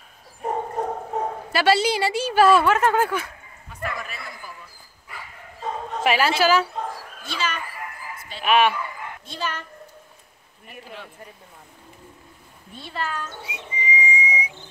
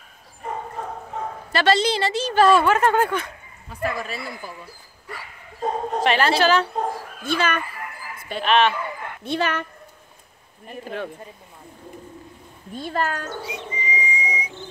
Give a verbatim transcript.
La pallina, Diva, guarda come qua. Ma sta correndo un poco. Fai, lanciala. Diva. Aspetta. Ah. Diva. Niente proprio. Diva.